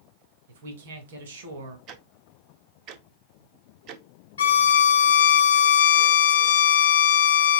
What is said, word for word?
if we can't get ashore.